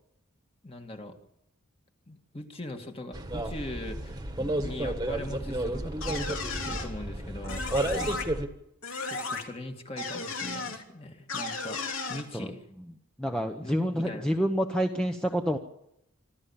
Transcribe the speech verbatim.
なんだろう、宇宙の外が、Ja,宇宙 von der に Super, 憧れ ja, 持 das つ hatten 人 wir, と das か hatten い wir nicht. ると思うんですけど、 Aber da ist nicht viel. それに近いかもしれないですね。なんか未知、なんか自分と自分も体験したこと